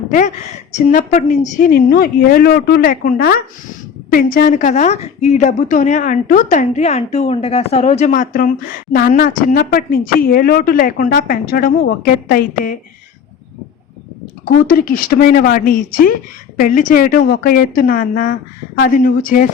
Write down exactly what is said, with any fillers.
అంటే చిన్నప్పటి నుంచి నిన్ను ఏ లోటు లేకుండా పెంచాను కదా ఈ డబ్బుతోనే అంటూ తండ్రి అంటూ ఉండగా సరోజ మాత్రం నాన్న చిన్నప్పటి నుంచి ఏ లోటు లేకుండా పెంచడము ఒకెత్తైతే కూతురికి ఇష్టమైన వాడిని ఇచ్చి పెళ్లి చేయడం ఒక ఎత్తు నాన్న, అది నువ్వు చేసే